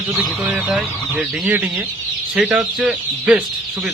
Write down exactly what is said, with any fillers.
যদি ভিতরে যেতে হয় যে ডিঙিয়ে ডিঙিয়ে, সেটা হচ্ছে বেস্ট সুবিধা।